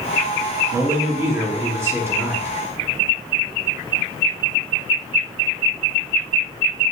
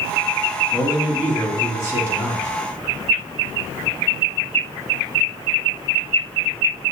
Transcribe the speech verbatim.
No one you'll be here will even say goodnight.